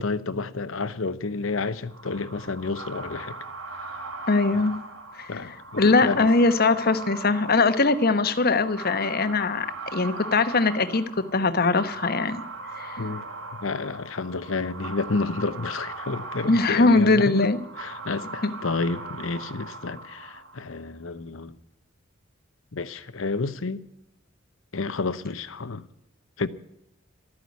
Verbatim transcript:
طيب طب واحدة عارفة لو قلت لي اللي هي عايشة كنت أقول لك مثلا يسرا ولا حاجة. ايوه. لا لا هي سعاد حسني صح، انا قلت لك هي مشهورة قوي، فانا يعني كنت عارفة انك اكيد كنت هتعرفها يعني. مم. لا لا الحمد لله يعني جت من عند ربنا الحمد يعني. لله. أسأل طيب ماشي نستنى. آه، ماشي آه، بصي يعني خلاص مش ه-